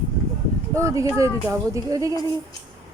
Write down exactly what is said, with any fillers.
ওদিকে যে ওদিকে ওদিকে ওদিকে ওদিকে